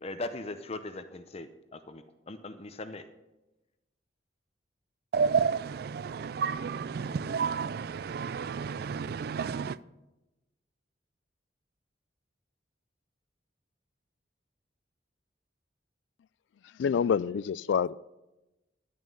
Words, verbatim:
Uh, that is as short as I can say. Um, um, Nisame. Mimi naomba niulize swali.